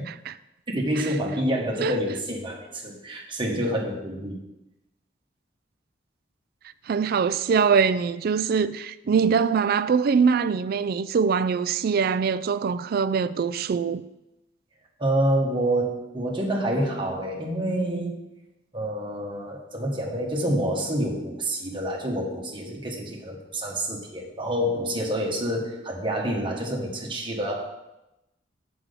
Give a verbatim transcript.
一定是玩一样的这个游戏嘛，每次，所以就很有回忆。很好笑诶，你就是你的妈妈不会骂你咩？你一直玩游戏啊，没有做功课，没有读书。呃，我我觉得还好诶，因为呃，怎么讲呢？就是我是有补习的啦，就我补习也是一个星期可能补三四天，然后补习的时候也是很压力的啦，就是每次去都要